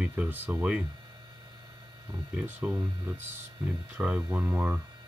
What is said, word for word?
meters away. Okay, so let's maybe try one more